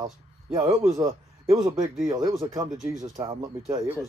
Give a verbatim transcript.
Yeah, it was a it was a big deal. It was a come to Jesus time. Let me tell you, it was.